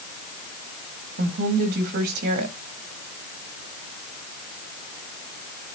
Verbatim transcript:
From whom did you first hear it?